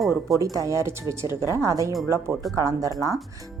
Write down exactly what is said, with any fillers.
ஒரு பொடி தயாரித்து வச்சுருக்கிறேன், அதையும் உள்ளே போட்டு கலந்துடலாம்.